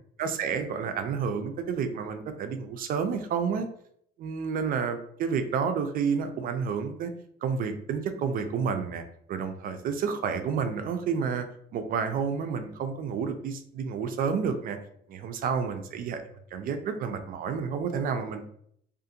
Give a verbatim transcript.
Nó sẽ, gọi là, ảnh hưởng tới cái việc mà mình có thể đi ngủ sớm hay không á. Ừm, nên là cái việc đó đôi khi nó cũng ảnh hưởng tới công việc, tính chất công việc của mình nè, rồi đồng thời tới sức khỏe của mình nữa. Khi mà một vài hôm á mình không có ngủ được đi s đi ngủ sớm được nè, ngày hôm sau mình sẽ dậy mình cảm giác rất là mệt mỏi, mình không có thể nào mà mình